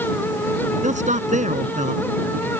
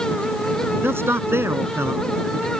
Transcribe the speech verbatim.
They'll stop there, old fella.